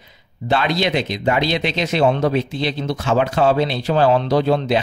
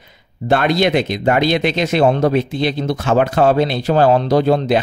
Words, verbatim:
দাঁড়িয়ে থেকে দাঁড়িয়ে থেকে সেই অন্ধ ব্যক্তিকে কিন্তু খাবার খাওয়াবেন। এই সময় অন্ধজন